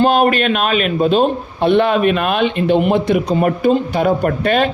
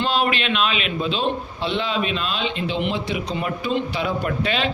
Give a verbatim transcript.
ஜும்மாவுடைய நாள் என்பதும் அல்லாஹ்வினால் இந்த உம்மத்திற்கு மட்டும் தரப்பட்ட